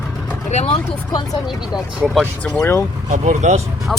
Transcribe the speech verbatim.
Remontów końca nie widać. Chłopaki co mówią? Abordaż?